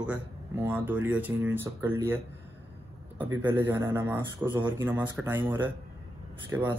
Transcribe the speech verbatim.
हो गए, मुँह हाथ धो लिया, चेंज वेंज सब कर लिया। अभी पहले जाना है नमाज को, ज़ोहर की नमाज का टाइम हो रहा है, उसके बाद